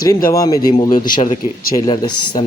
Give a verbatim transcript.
Stream devam edeyim oluyor dışarıdaki şeylerde, sistemde.